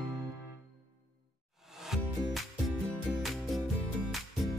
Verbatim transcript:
(no speech)